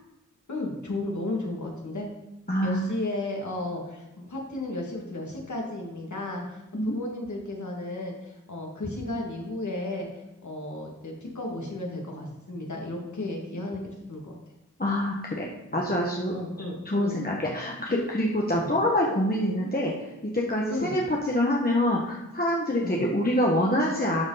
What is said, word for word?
응, 좋은, 너무 좋은 것 같은데? 몇 아, 시에, 어, 뭐 파티는 몇 시부터 몇 시까지입니다. 어, 음, 부모님들께서는, 어, 그 시간 이후에, 어, 이제 픽업 오시면 될 것 같습니다. 이렇게 얘기하는 게 좋을 것 같아. 아, 그래. 아주 아주 응, 조- 응, 좋은 응, 생각이야. 그리, 그리고 나 또 응, 하나의 고민이 있는데, 이때까지 응, 생일 파티를 하면 사람들이 되게 응. 우리가 원하지